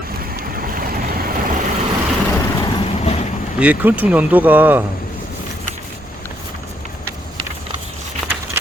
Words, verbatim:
이게 건축 연도가